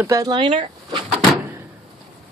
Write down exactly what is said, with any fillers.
The bed liner.